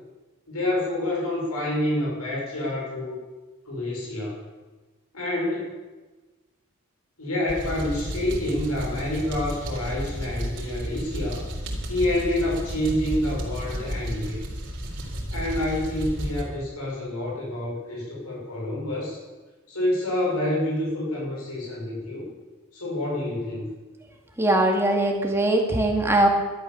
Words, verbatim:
They are focused on finding a backyard route to Asia. And yet, by mistaking the Americas for Iceland near Asia, he ended up changing the world anyway. And I think we have discussed a lot about Christopher Columbus. So it's a very beautiful conversation with you. So what do you think? Yeah, really a great thing. I